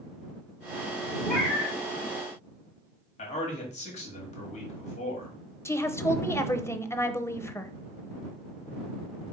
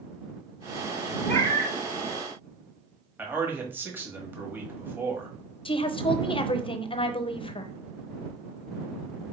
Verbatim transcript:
I already had six of them per week before. She has told me everything, and I believe her.